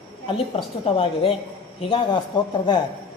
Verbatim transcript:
ಅಲ್ಲಿ ಪ್ರಸ್ತುತವಾಗಿದೆ. ಹೀಗಾಗಿ ಆ ಸ್ತೋತ್ರದ